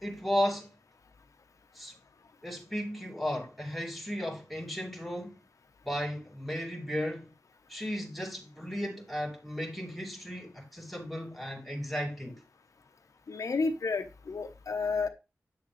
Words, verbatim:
It was S P Q R, A History of Ancient Rome by Mary Beard. She is just brilliant at making history accessible and exciting. Mary Bird, wo- uh,